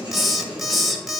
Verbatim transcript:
(no speech)